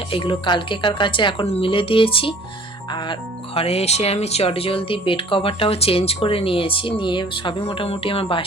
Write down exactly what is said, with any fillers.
এগুলো কালকেকার কাছে এখন মিলে দিয়েছি। আর ঘরে এসে আমি চটজলদি বেড কভারটাও চেঞ্জ করে নিয়েছি, নিয়ে সবই মোটামুটি আমার বাস